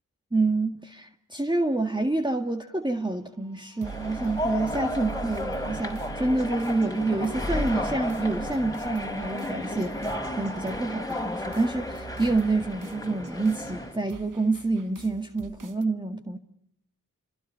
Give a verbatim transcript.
嗯，其实我还遇到过特别好的同事，我想说下次我们可以聊一下，真的就是有有一些虽然你像有像你这样的还遇到一些可能比较不好的同事，但是也有那种就是我们一起在一个公司里面竟然成为朋友的那种同事。